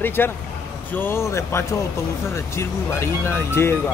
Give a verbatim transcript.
Richard. Yo despacho autobuses de Chirgu y Barina. Y... Chirgu.